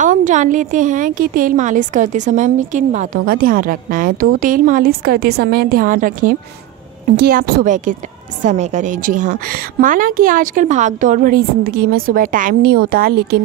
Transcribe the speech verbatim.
अब हम जान लेते हैं कि तेल मालिश करते समय हमें किन बातों का ध्यान रखना है। तो तेल मालिश करते समय ध्यान रखें कि आप सुबह के समय करें। जी हाँ, माना कि आजकल भाग दौड़ भरी ज़िंदगी में सुबह टाइम नहीं होता, लेकिन